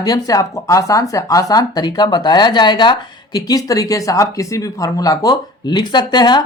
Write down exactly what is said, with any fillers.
माध्यम से आपको आसान से आसान तरीका बताया जाएगा कि किस तरीके से आप किसी भी फार्मूला को लिख सकते हैं।